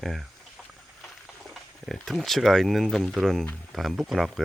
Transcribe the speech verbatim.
예. 예, 덩치가 있는 놈들은 다 묶어놨고요.